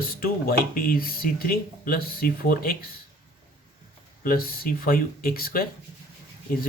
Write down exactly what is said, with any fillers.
plus two, yp is c three plus c four x plus c five x square is